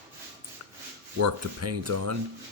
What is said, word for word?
work to paint on.